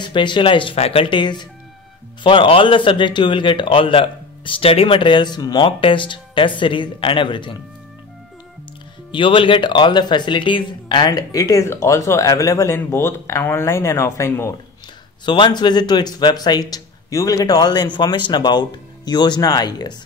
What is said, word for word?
specialized faculties. For all the subjects you will get all the study materials, mock test, test series and everything. You will get all the facilities and it is also available in both online and offline mode. So once visit to its website, you will get all the information about Yojana I A S.